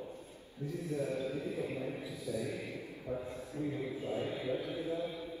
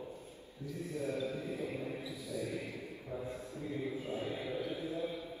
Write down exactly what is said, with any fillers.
This is a difficult thing to say, but we will try.